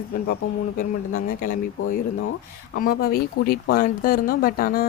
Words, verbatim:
Husband பாப்பா மூணு பேர் மட்டும்தாங்க கிளம்பி போயிருந்தோம். அம்மா அப்பாவையும் கூட்டிகிட்டு போகலான்ட்டு தான் இருந்தோம். பட் ஆனால்